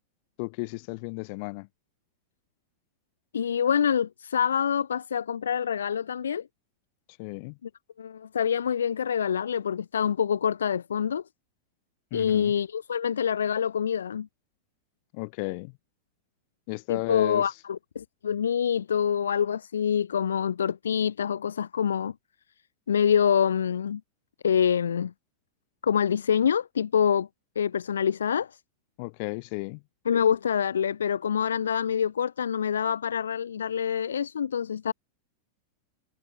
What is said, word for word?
¿Tú qué hiciste el fin de semana? Y bueno, el sábado pasé a comprar el regalo también. Sí. No sabía muy bien qué regalarle porque estaba un poco corta de fondos Ujú. y yo usualmente le regalo comida, Ok. Y esta tipo vez, algo desayunito o algo así como tortitas o cosas como medio mm, em, como al diseño, tipo eh, personalizadas, ok, sí. que me gusta darle, pero como ahora andaba medio corta, no me daba para re- darle eso, entonces estaba